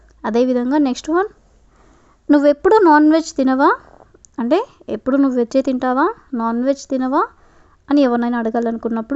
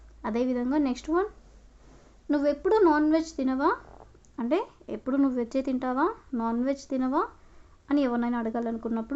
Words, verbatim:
అదేవిధంగా next one, నువ్వెప్పుడు non veg తినవా అంటే ఎప్పుడు నువ్వు వెజ్జే తింటావా నాన్ వెజ్ తినవా అని ఎవరినైనా అడగాలనుకున్నప్పుడు